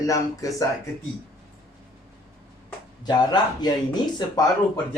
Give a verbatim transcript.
enam ke, ke T. Jarak yang ini separuh perjalanan